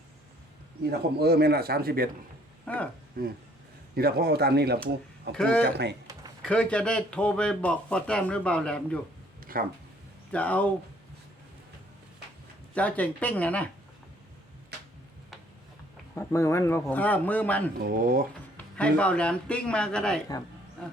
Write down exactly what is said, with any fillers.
นี่นะผมเออแม่นละสามสิบเอ็ดอ่านี่ละพ่อเอาตามนี้ละผู้เอาผู้จับให้เคยจะได้โทรไปบอกพ่อแต้มหรือเปล่าแหลมอยู่ครับจะเอาจะเจ๋งเป้งนะนะวัดมือมันว่าผมอ่ามือมันโอ้ให้เบาแหลมติ้งมาก็ได้ครับ